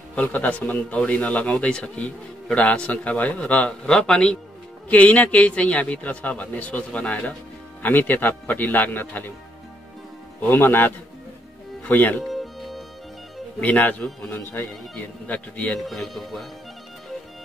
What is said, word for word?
कलकत्तासम्म दौडिन लगाउँदैछ कि एउटा आशंका भयो र र पनि केही न केही चाहिँ यहाँभित्र छ भन्ने सोच बनाएर हामी त्यतापट्टि लाग्न थाल्यौं। होमनाथ फुयाल भिनाजु हुनुहुन्छ यही डाक्टर डिएन फुयालको बुवा